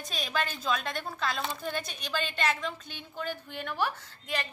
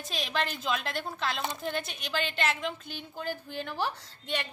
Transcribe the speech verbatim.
এবার এই জলটা দেখুন কালো মতো হয়ে গেছে। এবার এটা একদম ক্লিন করে ধুয়ে নেবো, দিয়ে